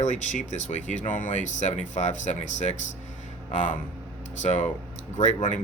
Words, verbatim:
fairly cheap this week. He's normally seventy-five, seventy-six. Um, so great running